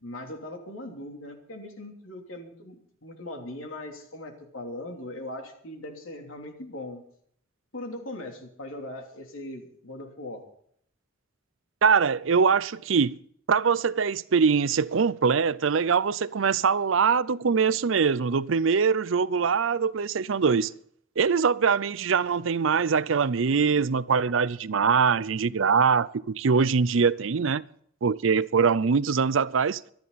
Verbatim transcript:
Mas eu tava com uma dúvida, né? Porque a Beast tem muito jogo que é muito, muito modinha, mas como é tu falando, eu acho que deve ser realmente bom. Por onde eu começo para jogar esse God of War? Cara, eu acho que para você ter a experiência completa, é legal você começar lá do começo mesmo, do primeiro jogo lá do PlayStation dois. Eles, obviamente, já não têm mais aquela mesma qualidade de imagem, de gráfico, que hoje em dia tem, né? Porque foram há muitos anos atrás.